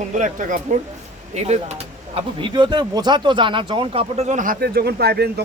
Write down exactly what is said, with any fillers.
সুন্দর একটা কাপড়। এটা আপু ভিডিওতে বোঝা তো জানা, যখন কাপড়টা যখন হাতে যখন পাইবেন